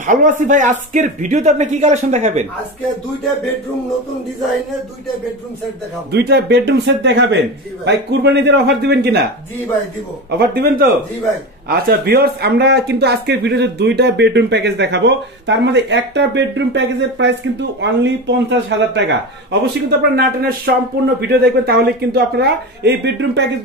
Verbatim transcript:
ভালো আছি ভাই। আজকের ভিডিওতে আপনি কি কালেকশন দেখাবেন? আজকে দুইটা বেডরুম নতুন ডিজাইনের দুইটা বেডরুম সেট দেখাবো। দুইটা বেডরুম সেট দেখাবেন ভাই? কুরবানিদের অফার দিবেন কিনা? জি ভাই দিব। অফার দিবেন তো? জি ভাই। আচ্ছা ভিউয়ার্স, আমরা কিন্তু আজকের ভিডিওতে দুইটা বেডরুম প্যাকেজ দেখাবো। তার মধ্যে একটা বেডরুম প্যাকেজের প্রাইস কিন্তু অনলি পঞ্চাশ হাজার টাকা। অবশ্যই কিন্তু আপনারা না টেনে সম্পূর্ণ ভিডিও দেখবেন, তাহলে কিন্তু আপনারা এই বেডরুম প্যাকেজ